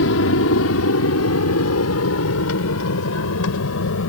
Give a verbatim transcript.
(no speech)